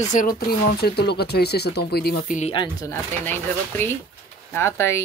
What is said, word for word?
zero three ma'am sir tulo ka choices itong pwede mapilian. So natay nine zero three, natay